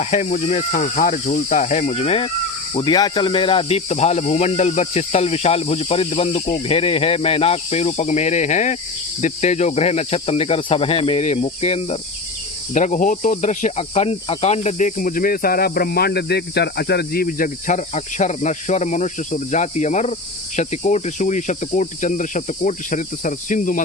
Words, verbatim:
है मुझ में संहार झूलता है मुझ में, उदयाचल मेरा दीप्त भाल भूमंडल वृक्ष स्थल विशाल भुज परिध बंधु को घेरे है, मैनाक पेरु पग मेरे हैं, दिप्ते जो ग्रह नक्षत्र निकर सब हैं मेरे मुख के अंदर। दृग हो तो दृश्य अखंड अकांड देख मुझ में सारा ब्रह्मांड देख, चर अचर जीव जग क्षर अक्षर नश्वर मनुष्य सुर जाति अमर, शतकोट सूर्य शतकोट चंद्र शतकोट शरित सर सिंधु